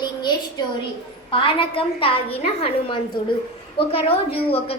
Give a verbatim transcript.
లింగే story. పానకం తాగిన హనుమంతుడు. ఒకరోజు ఒక